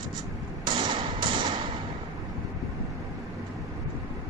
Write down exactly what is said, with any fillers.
(no speech)